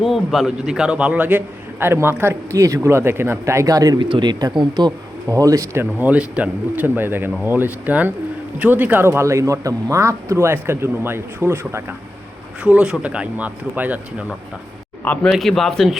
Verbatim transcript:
খুব ভালো, যদি কারো ভালো লাগে। আর মাথার কেশগুলো দেখেন, আর টাইগারের ভিতরে এটা কিন্তু হলস্টাইন হলস্টাইন বুঝছেন ভাই, দেখেন হলস্টাইন। যদি কারো ভালো লাগে নটটা মাত্র আজকের জন্য ভাই ষোলোশো টাকা ষোলোশো টাকা মাত্র পাই যাচ্ছি না নটটা। আপনারা কি ভাবছেন